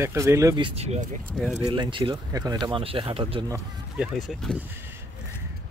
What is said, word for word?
একটা railway bridge ছিল, আগে রেল লাইন ছিল, এখন এটা মানুষের হাঁটার জন্য ইয়ে হয়েছে।